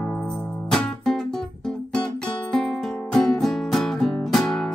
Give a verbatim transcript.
(no speech)